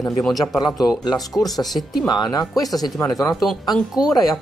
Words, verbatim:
Ne abbiamo già parlato la scorsa settimana. Questa settimana è tornato ancora e ha